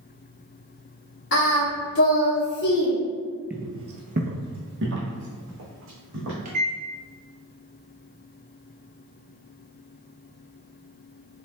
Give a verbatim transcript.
Apelsin.